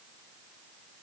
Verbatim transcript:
(no speech)